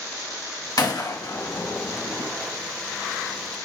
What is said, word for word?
(no speech)